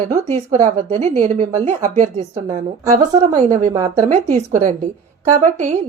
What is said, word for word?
తీసుకురావద్దని నేను మిమ్మల్ని అభ్యర్థిస్తున్నాను. అవసరమైనవి మాత్రమే తీసుకురండి. కాబట్టి